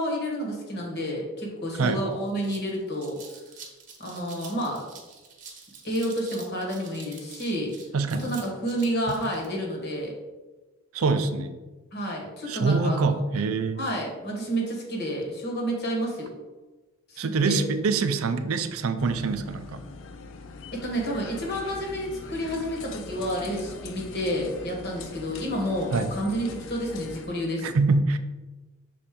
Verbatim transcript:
を入れるのが好きなんで、結構生姜を多めに入れると、はい、あのまあ栄養としても体にもいいですし、確かにあとなんか風味が、はい、出るので、そうですね。はい、ちょっとなんか、かへはい、私めっちゃ好きで、生姜めっちゃ合いますよ。それってレシピレシピ参レシピ参考にしてるんですか？なんかえっとね、多分一番初めに作り始めた時はレシピ見てやったんですけど、今もう完全に適当ですね、自己流です。